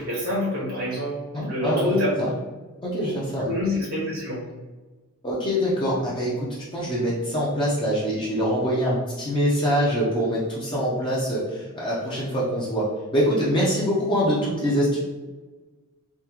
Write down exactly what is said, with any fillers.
Hyper simple, comme par exemple Ah, le ah bah, tour de ouais, c'est table. ça. OK, je vais faire ça, ouais. Mmh, expérimentation. OK, d'accord. Ah bah, écoute, je pense je vais mettre ça en place là. Je vais je vais leur envoyer un petit message, pour mettre tout ça en place, heu, bah, la prochaine fois qu'on se voit. Bah, écoute, merci beaucoup, hein, de toutes les astu